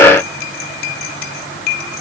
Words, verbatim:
(no speech)